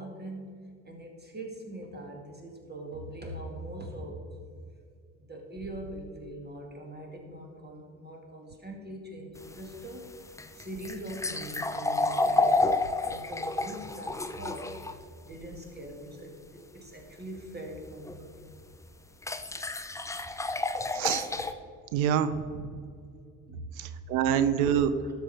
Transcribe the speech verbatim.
Again, and it hits me that this is probably how most of the year will feel, not dramatic, not con- not constantly changing, just a series of things happening quietly. But the moments that occurred didn't scare me, so it, it- it's actually felt comforting. Yeah, and uh,